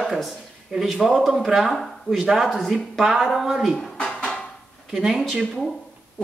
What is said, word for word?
eles voltam para os dados e param ali. Que nem tipo